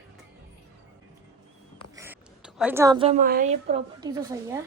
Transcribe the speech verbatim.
तो भाई जहाँ पे हम आए ये प्रॉपर्टी तो सही है,